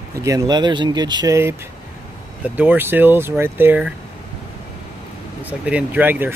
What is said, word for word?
Again, leather's in good shape. The door sills right there. Looks like they didn't drag their